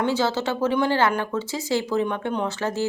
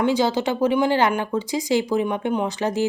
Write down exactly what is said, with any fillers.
আমি যতটা পরিমাণে রান্না করছি সেই পরিমাপে মশলা দিয়ে